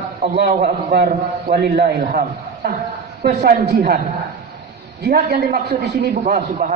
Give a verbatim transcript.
Allahu Akbar walillahil hamd. Pesan jihad. Jihad yang dimaksud di sini bukan subhanallah.